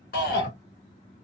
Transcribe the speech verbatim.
(no speech)